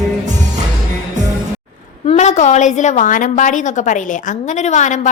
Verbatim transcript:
നമ്മളെ കോളേജിലെ വാനമ്പാടി എന്നൊക്കെ പറയില്ലേ, അങ്ങനെ ഒരു വാനമ്പാടി